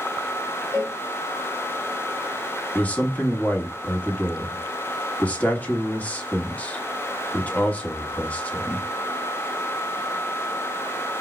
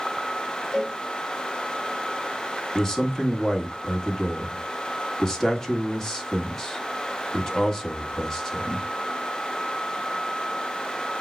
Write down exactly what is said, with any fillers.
There's something white by the door, the statueless Sphinx, which also oppressed him.